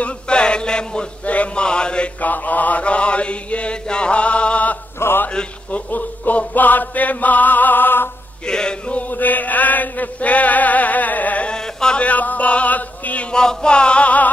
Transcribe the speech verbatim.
पहले मुझसे मारे का आराइए जहाँ था इश्क उसको फातिमा के नूरे ऐन से अरे अब्बास की वफा